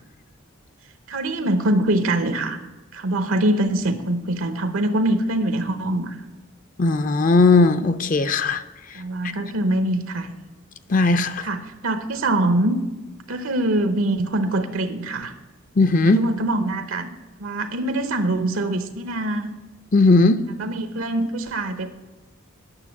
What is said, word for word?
เขาได้ยินเหมือนคนคุยกันเลยค่ะเขาบอกเขาได้ยินเป็นเสียงคนคุยกันเขาก็นึกว่ามีเพื่อนอยู่ในห้องอะอ๋อโอเคค่ะแต่ว่าก็คือไม่มีใครได้ค่ะค่ะดอกที่สองก็คือมีคนกดกริ่งค่ะอือหือทุกคนก็มองหน้ากันว่าเอ๊ะไม่ได้สั่งรูมเซอร์วิสนี่นาอือหือแล้วก็มีเพื่อนผู้ชายไป